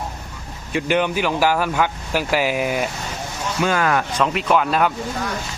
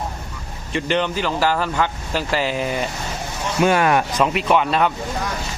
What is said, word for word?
จุดเดิมที่หลวงตาท่านพักตั้งแต่เมื่อสองปีก่อนนะครับ